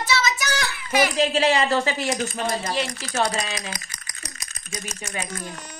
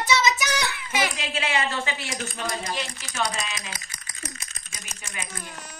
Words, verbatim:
थोड़ी देर के लिए यार दोस्तों, फिर ये दुश्मन बन जाए। ये इनकी चौधरायन है जो बीच में बैठी है।